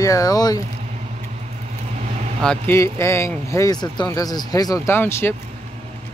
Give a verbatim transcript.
El día de hoy, aquí en Hazelton, this is Hazel Township,